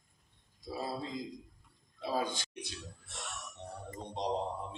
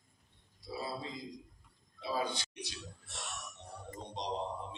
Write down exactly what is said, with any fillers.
তো আমি আবার শিখেছিলাম এবং বাবা আমি